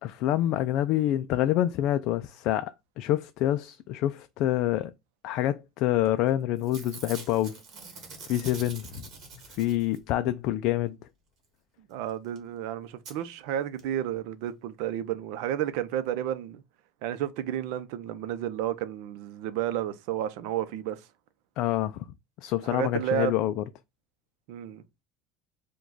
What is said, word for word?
افلام اجنبي انت غالبا سمعته بس. شفت يس شفت آه، حاجات آه، رايان رينولدز بحبه قوي. في سيفن، في بتاع ديدبول جامد. اه دي... انا ما شفتلوش حاجات كتير غير ديدبول تقريبا، والحاجات اللي كان فيها تقريبا. يعني شفت جرين لانترن لما نزل، اللي هو كان زبالة بس هو عشان هو فيه بس. اه بس هو بصراحة ما الحاجات اللي كانش هي حلو قوي برضه. مم.